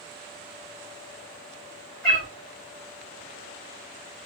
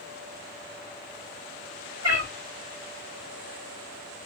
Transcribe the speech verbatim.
(no speech)